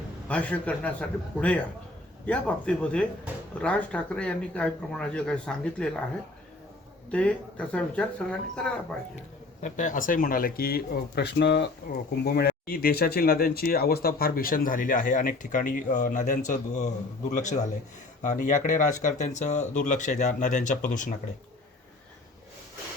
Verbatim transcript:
भाष्य करण्यासाठी पुढे या. या बाबतीमध्ये राज ठाकरे यांनी काही प्रमाणात जे काही सांगितलेलं आहे ते त्याचा विचार सगळ्यांनी करायला पाहिजे. ते असंही म्हणाले की प्रश्न कुंभमेळ्यात की देशातील नद्यांची अवस्था फार भीषण झालेली आहे. अनेक ठिकाणी नद्यांचं दुर्लक्ष झालं आहे आणि याकडे राजकारत्यांचं दुर्लक्ष आहे त्या नद्यांच्या प्रदूषणाकडे.